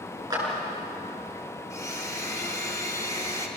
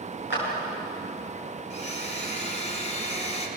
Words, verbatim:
(no speech)